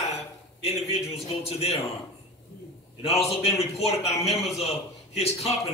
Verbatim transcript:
individuals go to their army. It also been reported by members of his company